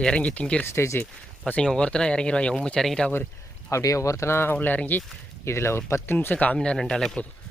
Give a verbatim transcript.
இறங்கி திங்கிற ஸ்டேஜ். பசங்க ஒவ்வொருத்தனா இறங்கிடுவாங்க. உண்மைச்சு இறங்கிட்டா அவர் அப்படியே ஒவ்வொருத்தனா உள்ள இறங்கி இதில் ஒரு பத்து நிமிஷம் காமி நேரம் ரெண்டாலே போதும்.